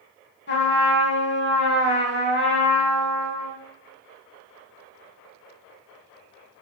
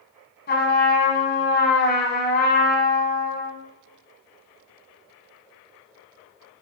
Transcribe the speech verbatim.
(no speech)